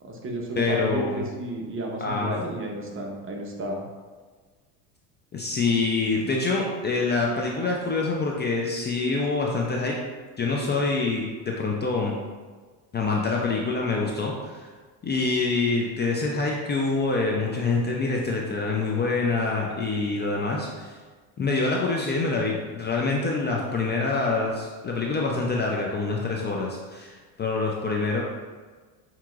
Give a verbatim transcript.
Es que yo soy Pero, paréntesis y, y Amazon Prime y ah, ahí no está, ahí no está. sí, de hecho, eh, la película es curiosa porque sí hubo bastante hype. Yo no soy de pronto amante de la película, me gustó. Y de ese hype que hubo, eh, mucha gente, mire, esta literal es muy buena y lo demás, me dio la curiosidad y me la vi. Realmente las primeras, la película es bastante larga, como unas tres horas, pero los primeros